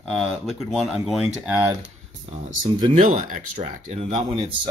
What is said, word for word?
uh, liquid one, I'm going to add uh, some vanilla extract. And in that one, it's